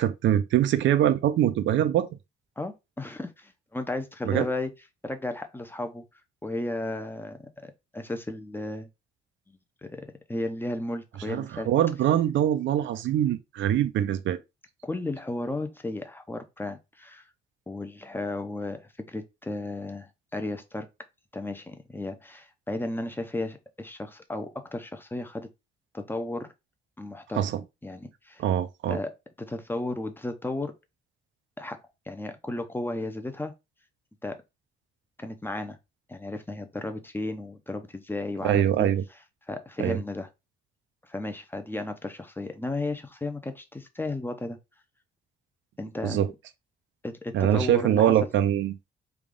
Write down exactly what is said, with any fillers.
طب ت تمسك هي بقى الحكم وتبقى هي البطلة. آه، وأنت عايز تخلّيها بجد؟ بقى إيه، ترجّع الحق لأصحابه، وهي أساس ال آآ هي اللي ليها المُلك مش وهي اللي عارف بتاعة حوار براند ده والله العظيم غريب بالنسبة لي. كل الحوارات سيئة، حوار براند والح وفكرة أريا ستارك. أنت ماشي، هي بعيدًا إن أنا شايف هي ش الشخص أو أكتر شخصية خدت تطوُّر محترم، حصل، يعني آه، آه، آآ ده تطوُّر وده تطوُّر حقّه، يعني هي كل قوة هي زادتها أنت كانت معانا، يعني عرفنا هي اتدرّبت فين واتدرّبت إزاي وعملت أيوه، إيه، أيوه، أيوه، ففهمنا ده، فماشي، فدي أنا أكتر شخصية، إنّما هي شخصية ما كانتش تستاهل الوضع ده. أنت بالضبط. الت يعني أنا التطوُّر شايف إن اللي هو لو حصل كان